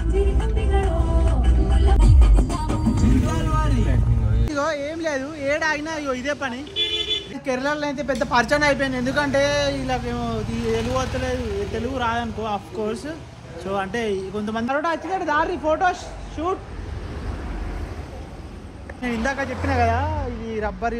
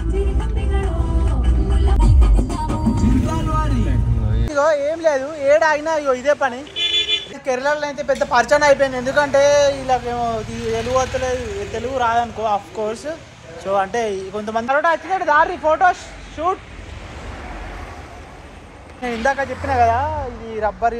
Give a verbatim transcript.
ఇగో ఏం లేదు ఏడాగినా ఇగో ఇదే పని. కేరళలో అయితే పెద్ద పరిచయం అయిపోయింది, ఎందుకంటే వీళ్ళకేమో తెలుగు వస్తలేదు, తెలుగు రాదనుకో ఆఫ్ కోర్స్. సో అంటే కొంతమంది తర్వాత వచ్చినట్టు దారి ఫోటో షూట్. నేను ఇందాక చెప్పిన కదా ఇది రబ్బర్